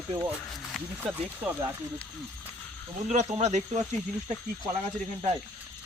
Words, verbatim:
জিনিসটা দেখতে হবে আসলে কি। তো বন্ধুরা তোমরা দেখতে পাচ্ছ এই জিনিসটা কি, কলা গাছের এখানটায়